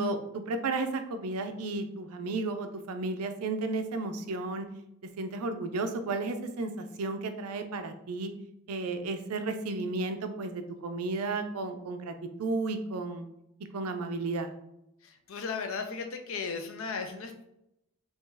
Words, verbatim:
Cuando tú preparas esas comidas y tus amigos o tu familia sienten esa emoción, te sientes orgulloso, ¿cuál es esa sensación que trae para ti, eh, ese recibimiento, pues, de tu comida con con gratitud y con y con amabilidad? Pues la verdad, fíjate que es una es una